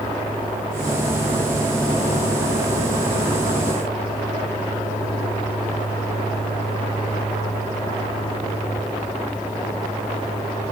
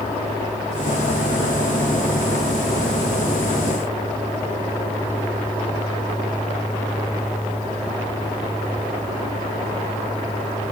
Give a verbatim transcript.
(no speech)